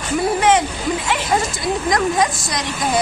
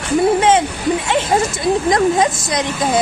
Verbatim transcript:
من من اي حاجه انك نعمل هذه الشركه.